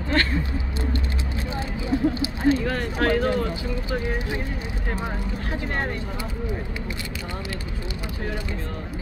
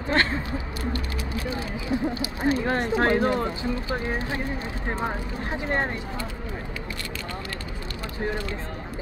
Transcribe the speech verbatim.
아니 이거는 저희도 중국적인 하게 생겼지만 좀 하긴 해야 되니까 어, 조율해보겠습니다.